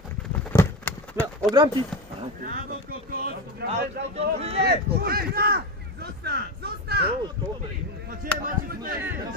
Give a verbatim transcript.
No, od bramki! Brawo, kokos! Brawo, nie! Zostań! Zostań! Macie, macie, macie!